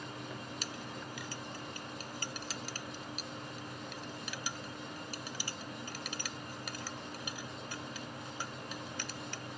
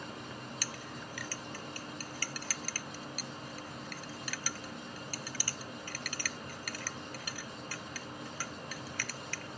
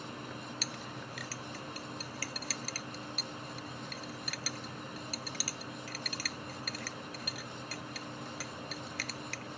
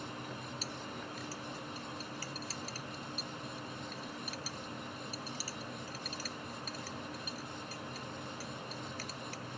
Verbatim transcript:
(no speech)